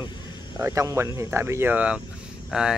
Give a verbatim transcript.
ở trong mình hiện tại bây giờ à,